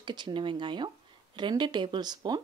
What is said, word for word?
சின்ன வெங்காயம், ரெண்டு டேபிள் ஸ்பூன்